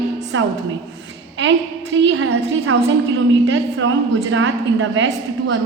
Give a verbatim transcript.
south में, and three three thousand kilometre from Gujarat in the waste to